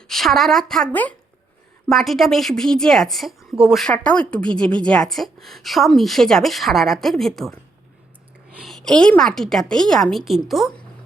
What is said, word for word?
সারা রাত থাকবে। মাটিটা বেশ ভিজে আছে, গোবর সারটাও একটু ভিজে ভিজে আছে, সব মিশে যাবে সারা রাতের ভেতর। এই মাটিটাতেই আমি কিন্তু